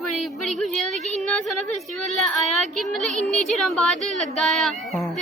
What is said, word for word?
बड़ी बड़ी खुशी होंदी कि इन्ना सोहना फेस्टिवल आया कि मतलब इन्ने चिरां बाद लग्गा आ